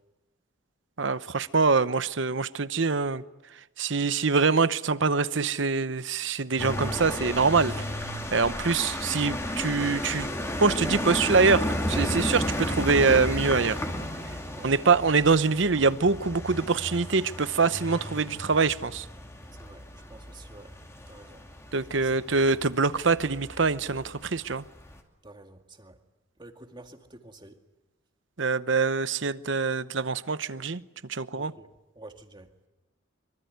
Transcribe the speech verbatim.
Ah, franchement, euh, moi je te, moi je te dis, hein, si, si vraiment tu te sens pas de rester chez, chez des gens comme ça, c'est normal. Et en plus, si tu, tu, moi je te dis postule ailleurs. C'est c'est sûr, tu peux trouver euh, mieux ailleurs. On n'est pas, on est dans une ville où il y a beaucoup, beaucoup d'opportunités. Tu peux facilement trouver du travail, je pense. C'est vrai, je pense aussi, ouais. T'as raison. Donc, euh, te, te bloque pas, te limite pas à une seule entreprise, tu vois. T'as raison, c'est vrai. Bah écoute, merci pour tes conseils. Euh, bah, s'il y a de, de l'avancement, tu me dis, tu me tiens au courant. Ok, ouais, je te dirai.